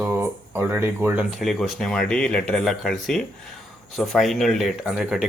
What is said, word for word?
already gold ಅಂತ ಹೇಳಿ ಘೋಷಣೆ ಮಾಡಿ ಲೆಟರ್ ಎಲ್ಲ ಕಳಿಸಿ ಸೊ ಫೈನಲ್ ಡೇಟ್ ಅಂದರೆ ಕಟಿ